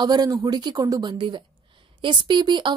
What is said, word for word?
ಅವರನ್ನು ಹುಡುಕಿಕೊಂಡು ಬಂದಿವೆ. ಎಸ್ಪಿಬಿ